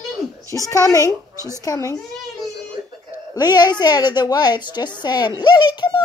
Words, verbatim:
She's coming. She's coming. Leo's out of the way. It's just Sam. Lily, come on.